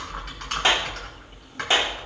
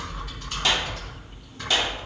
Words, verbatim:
(no speech)